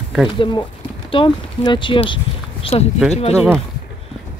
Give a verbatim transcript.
Kad idemo to, znači još što se tiče vađenja